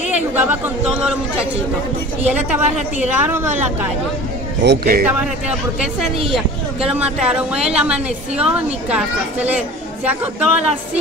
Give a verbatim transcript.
Y jugaba con todos los muchachitos. Y él estaba retirado de la calle. Okay. Él estaba retirado porque ese día que lo mataron, él amaneció en mi casa. Se le se acostó a las cinco.